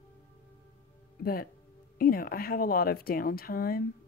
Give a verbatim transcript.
But, you know, I have a lot of downtime